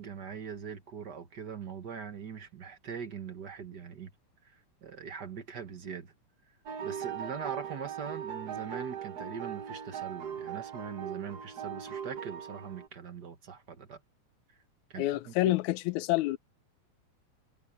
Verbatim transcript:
جماعية زي الكورة أو كده، الموضوع يعني إيه مش محتاج إن الواحد يعني إيه آه، يحبكها بزيادة. بس اللي أنا أعرفه مثلا إن زمان كان تقريبا مفيش تسلل، يعني أسمع إن زمان مفيش تسلل، بس مش متأكد بصراحة من الكلام دوت صح ولا لأ. كان في هي فعلا ما كانش فيه تسلل.